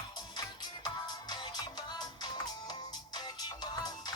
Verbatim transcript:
(no speech)